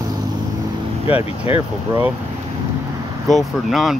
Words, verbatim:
You gotta be careful, bro. Go for non